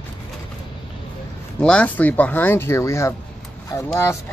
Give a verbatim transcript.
And lastly, behind here we have our last